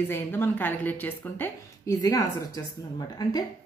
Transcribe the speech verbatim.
అయిందో మనం క్యాలిక్యులేట్ చేసుకుంటే ఈజీగా ఆన్సర్ వచ్చేస్తుంది అనమాట. అంటే